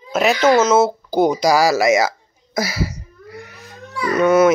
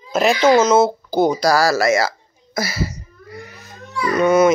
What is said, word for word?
Retu nukkuu täällä ja... Noin.